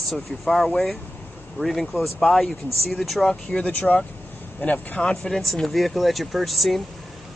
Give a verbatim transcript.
So if you're far away or even close by, you can see the truck, hear the truck, and have confidence in the vehicle that you're purchasing.